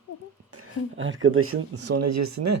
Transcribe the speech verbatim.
Arkadaşın son hecesi ne?